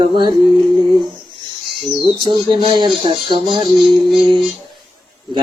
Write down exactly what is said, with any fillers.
মারিলে ও চলবে না আর ধাক্কা মারিলে।